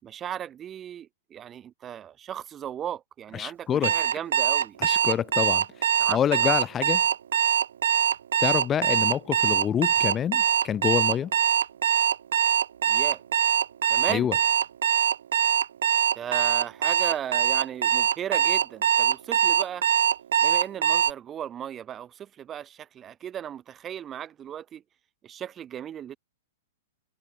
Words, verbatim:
مشاعرك دي يعني أنت شخص ذواق، يعني عندك أشكرك، مشاعر جامدة أوي. أشكرك طبعًا. أقول لك العفو، بقى على العفو. حاجة، تعرف بقى إن موقف الغروب كمان كان جوّه المَيّة؟ ياه! كمان! أيوه. ده حاجة يعني مبهرة جدًا. طب اوصف لي بقى بما إن المنظر جوّه المَيّة بقى، اوصف لي بقى الشكل، أكيد أنا متخيّل معاك دلوقتي الشكل الجميل اللي